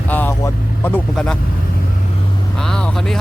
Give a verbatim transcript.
อ่าหัวปลาดุกเหมือนกันนะอ้าวคันนี้